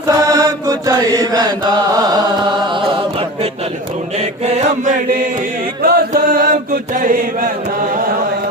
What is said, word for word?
कुचाई वेंदा मटकल सुने के अमड़ी कसम कुचाई वेंदा।